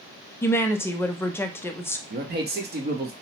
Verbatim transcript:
Humanity would have rejected it with... You were paid sixty rubles